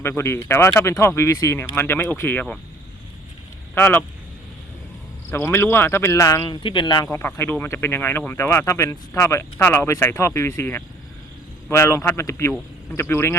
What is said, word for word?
ไปพอดีแต่ว่าถ้าเป็นท่อ พี วี ซี เนี่ยมันจะไม่โอเคครับผมถ้าเราแต่ผมไม่รู้ว่าถ้าเป็นรางที่เป็นรางของผักไฮโดรมันจะเป็นยังไงนะผมแต่ว่าถ้าเป็นถ้าถ้าเราเอาไปใส่ท่อ พี วี ซี เนี่ยเวลาลมพัดมันจะปลิวมันจะปลิวได้ง่าย